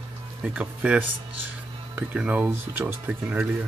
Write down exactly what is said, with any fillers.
make a fist, pick your nose, which I was picking earlier.